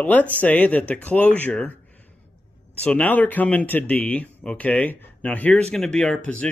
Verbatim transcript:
Let's say that the closure, so now they're coming to D, okay? Now here's going to be our position.